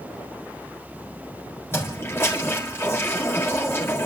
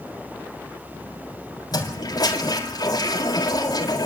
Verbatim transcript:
(no speech)